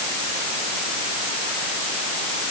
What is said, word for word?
(no speech)